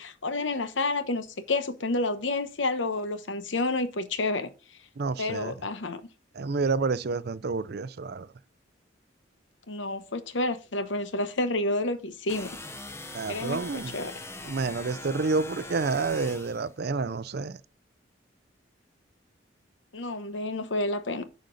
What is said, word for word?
ordenen la sala, que no sé qué, suspendo la audiencia, lo, lo sanciono y fue chévere. No Pero, sé, ajá, a mí me hubiera parecido bastante aburrido eso, la verdad. no fue chévere, hasta la profesora se rió de lo que hicimos. Ah, pero Créeme que fue chévere. imagino que se rió porque, ajá, de, de la pena, no sé. No, hombre, no fue la pena.